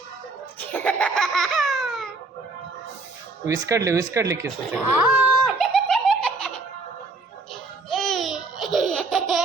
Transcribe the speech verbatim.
विस्कडले विस्कडले केस.